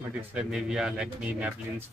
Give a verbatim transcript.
Cosmetics like Nivea, Lakme, Maybelline,